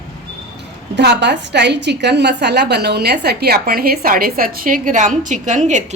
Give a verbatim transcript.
धाबा style chicken मसाला बनवण्यासाठी आपण हे साडेसातशे ग्राम चिकन घेतले.